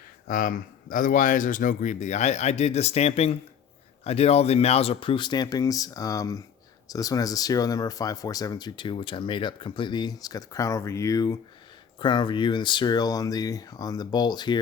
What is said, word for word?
Um, otherwise, there's no greebly. I, I did the stamping. I did all the Mauser proof stampings. Um, so this one has a serial number five four seven three two, which I made up completely. It's got the crown over U, crown over U, and the serial on the on the bolt here.